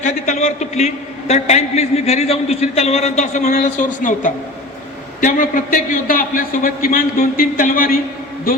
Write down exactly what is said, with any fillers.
एखादी तलवार तुटली तर टाइम प्लीज मी घरी जाऊन दुसरी तलवार आणतो असं म्हणायला सोर्स नव्हता. त्यामुळे प्रत्येक योद्धा आपल्या सोबत किमान दोन तीन तलवारी